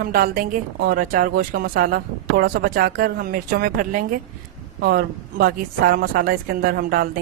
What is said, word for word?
हम डाल देंगे और अचार गोश्त का मसाला थोड़ा सा बचाकर हम मिर्चों में भर लेंगे और बाकी सारा मसाला इसके अंदर हम डाल देंगे।